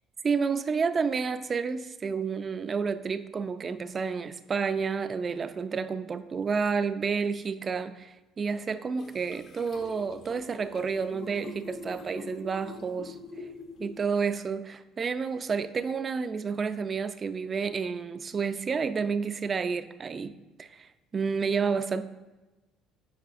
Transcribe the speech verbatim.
Sí, me gustaría también hacer este, un Eurotrip, como que empezar en España, de la frontera con Portugal, Bélgica, y hacer como que todo, todo ese recorrido, ¿no? Bélgica hasta Países Bajos y todo eso. También me gustaría, tengo una de mis mejores amigas que vive en Suecia y también quisiera ir ahí. Mm, Me llama bastante.